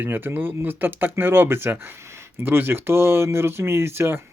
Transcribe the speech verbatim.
Ну, ну так, так не робиться. Друзі, хто не розуміється